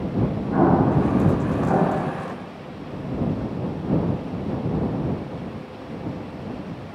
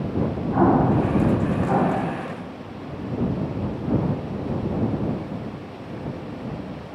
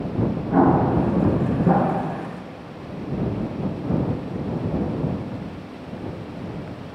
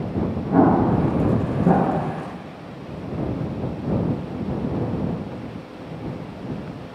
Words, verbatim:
(no speech)